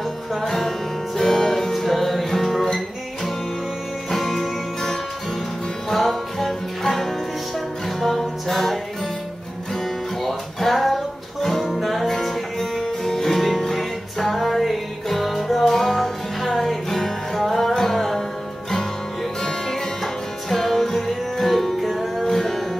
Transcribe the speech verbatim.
ทุกครั้งเจอเธออยู่ตรงนี้ความเข้มแข็งที่ฉันเข้าใจอ่อนแอลงทุกนาทีอยู่ในจิตใจก็ร้องไห้อีกครั้งยังคิดถึงเธอเหลือเกิน